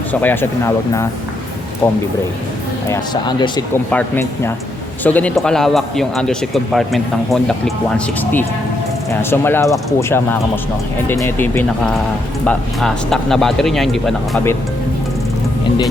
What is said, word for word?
So kaya siya tinawag na combi brake. Ayan, sa underseat compartment niya. So ganito kalawak yung underseat compartment ng Honda Click one sixty. Ayan, so malawak po siya mga kamos, no? And then ito yung pinaka uh, stock na battery niya, hindi pa nakakabit. And then